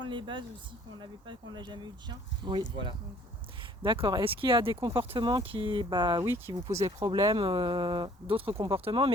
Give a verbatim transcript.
les bases aussi qu'on n'avait pas quand on n'a jamais eu de chien. Oui. Voilà. D'accord. Est-ce qu'il y a des comportements qui, bah oui, qui vous posaient problème, euh, d'autres comportements, mais